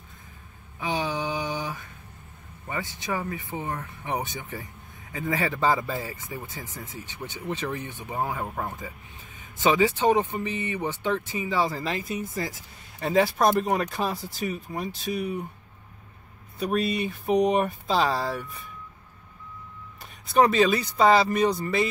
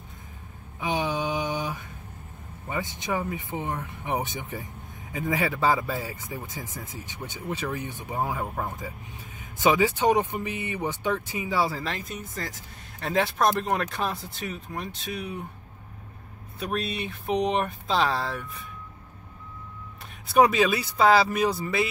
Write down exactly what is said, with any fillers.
Uh, why did she charge me for? Oh, she okay. And then they had to buy the bags. They were ten cents each, which which are reusable. I don't have a problem with that. So this total for me was thirteen dollars and nineteen cents, and that's probably going to constitute one, two, three, four, five. It's going to be at least five meals made.